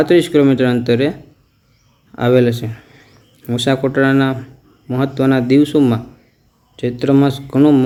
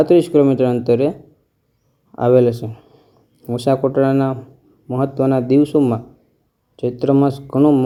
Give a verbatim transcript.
પાંત્રીસ કિલોમીટર અંતરે આવેલ છે। મૂસાકોટડાના મહત્ત્વના દિવસોમાં ચૈત્ર માસ ઘણો